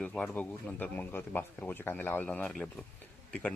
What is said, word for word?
वाट बघू. नंतर मग ते भास्कर भाऊचे कांदे लावायला जाणार लेबरू तिकडनं